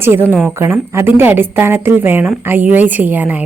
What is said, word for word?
ചെയ്ത് നോക്കണം. അതിൻ്റെ അടിസ്ഥാനത്തിൽ വേണം ഐ യു ഐ ചെയ്യാനായിട്ട്.